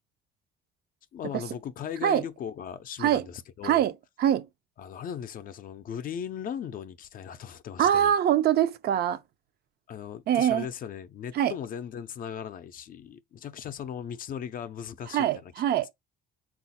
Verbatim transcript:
まあ、あの私、僕、海外旅はい、行が趣味なんではい、すけど、はい、はい。あの、あれなんですよね、そのグリーンランドに行きたいなと思ってまして、ああ、本当ですか。あの、確かあれでええ、すよね、ネッはい、トも全然つながらないし、めちゃくちゃその道のりが難しいはい、みたいな聞きはい。ます。